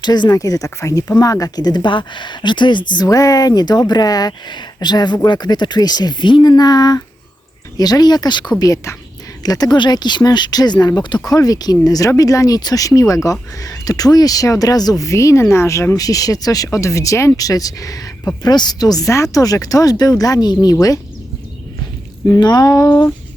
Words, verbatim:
Przyzna, kiedy tak fajnie pomaga, kiedy dba, że to jest złe, niedobre, że w ogóle kobieta czuje się winna. Jeżeli jakaś kobieta, dlatego że jakiś mężczyzna albo ktokolwiek inny zrobi dla niej coś miłego, to czuje się od razu winna, że musi się coś odwdzięczyć po prostu za to, że ktoś był dla niej miły, no